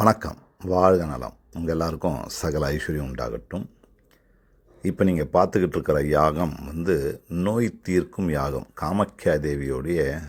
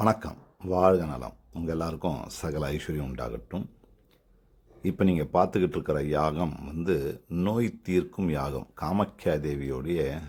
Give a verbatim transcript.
வணக்கம், வாழ்க நலம். உங்கள் எல்லாருக்கும் சகல ஐஸ்வர்யம் உண்டாகட்டும். இப்போ நீங்கள் பார்த்துக்கிட்டு இருக்கிற யாகம் வந்து நோய் தீர்க்கும் யாகம். காமாக்கியா தேவியோடைய